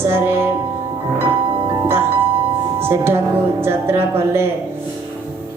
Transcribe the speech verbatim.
ସେଠାକୁ ଯାତ୍ରା କଲେ